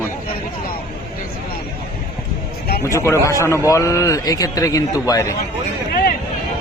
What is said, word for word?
উঁচু করে ভাসানো বল এক্ষেত্রে কিন্তু বাইরে।